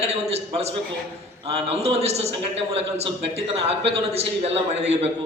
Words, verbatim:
ಒಂದಿಷ್ಟು ಬಳಸಬೇಕು, ನಮ್ದು ಒಂದಿಷ್ಟು ಸಂಘಟನೆ ಮೂಲಕ ಒಂದು ಸ್ವಲ್ಪ ಗಟ್ಟಿತನ ಆಗ್ಬೇಕು ಅನ್ನೋ ದಿಶೆಯಲ್ಲಿ ಇವೆಲ್ಲ ಮಾಡಿದೆಗಿರ್ಬೇಕು.